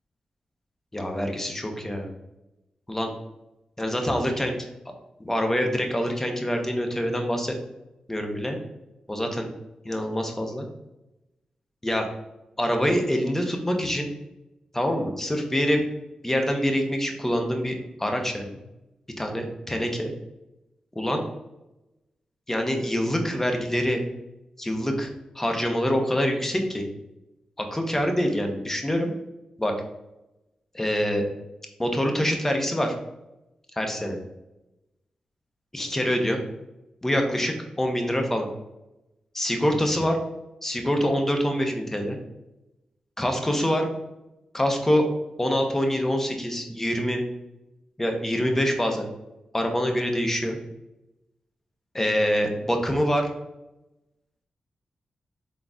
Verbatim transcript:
Ya vergisi çok ya. Ulan yani zaten alırken ki- bu arabaya direkt alırken ki verdiğin ÖTV'den bahsetmiyorum bile. O zaten inanılmaz fazla. Ya arabayı elinde tutmak için, tamam mı? Sırf bir yere bir yerden bir yere gitmek için kullandığım bir araç yani. Bir tane teneke. Ulan yani yıllık vergileri, yıllık harcamaları o kadar yüksek ki akıl kârı değil yani. Düşünüyorum. Bak, eee, motorlu taşıt vergisi var her sene. İki kere ödüyorsun. Bu yaklaşık on bin lira falan. Sigortası var. Sigorta on dört on beş bin T L. Kaskosu var. Kasko on altı on yedi on sekiz yirmi ya yirmi beş bazen. Arabana göre değişiyor. Ee, bakımı var.